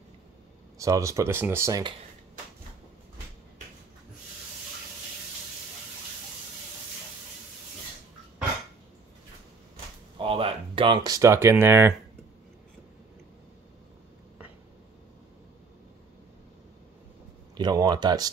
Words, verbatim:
So I'll just put this in the sink. All that gunk stuck in there. You don't want that stuff.